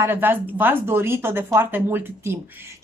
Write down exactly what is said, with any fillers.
care v-ați dori-o de foarte mult timp.